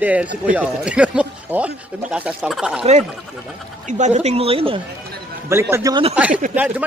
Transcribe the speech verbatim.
Then, si Kuya, oh. Tingnan mo, oh, mataas-taas pang paa. Fred, iba dating mo ngayon, ah. Baliktad yung ano.